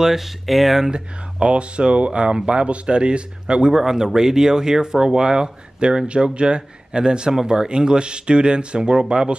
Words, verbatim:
English and also um, Bible studies. Right? We were on the radio here for a while there in Jogja, and then some of our English students and World Bible